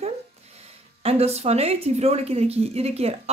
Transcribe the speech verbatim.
En dus vanuit die vrolijke energie iedere keer